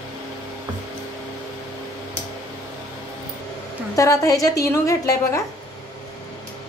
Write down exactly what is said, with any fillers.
तर आता ह्याच्यात इनो घेतलाय बघा.